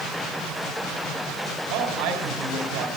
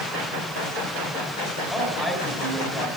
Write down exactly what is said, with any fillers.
Oh, I can do it.